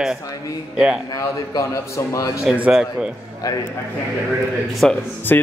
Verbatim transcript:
yeah. tiny. Yeah. And now they've gone up so much. Exactly. Like, I, I can't get rid of it. So, so you